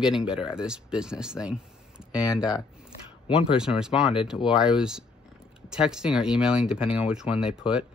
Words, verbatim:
getting better at this business thing. And uh, one person responded, well, I was texting or emailing, depending on which one they put,